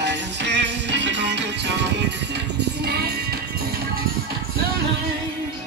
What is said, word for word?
(no speech)